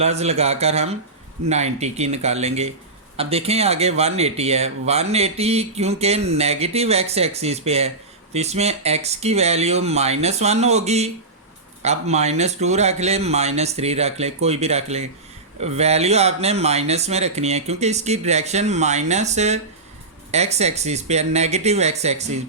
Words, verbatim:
Plus लगाकर हम ninety की निकालेंगे। अब देखें आगे वन एटी है, वन एटी क्योंकि नेगेटिव एक्स एक्सिस पे है तो इसमें एक्स की वैल्यू माइनस वन होगी। आप माइनस टू रख लें, माइनस थ्री रख लें, कोई भी रख लें, वैल्यू आपने माइनस में रखनी है क्योंकि इसकी डायरेक्शन माइनस एक्स एक्सिस पे है, नेगेटिव एक्स एक्सिस